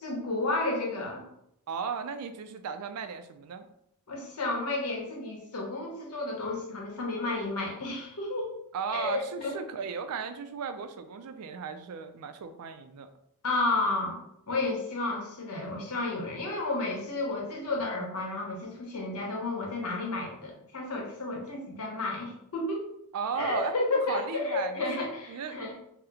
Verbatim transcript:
就国外的这个，哦，那你就是打算卖点什么呢？我想卖点自己手工制作的东西，躺在上面卖一卖。哦，是是可以，我感觉就是外国手工制品还是蛮受欢迎的。啊，我也希望是的，我希望有人，因为我每次我制作的耳环，然后每次出去人家都问我在哪里买的，下次我就说我自己在卖。哦，哎，好厉害！你是你是